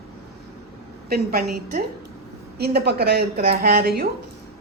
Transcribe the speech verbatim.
பின் பண்ணிட்டு இந்த பக்கம் இருக்கிற ஹேரையும்